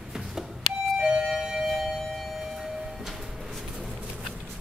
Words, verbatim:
(no speech)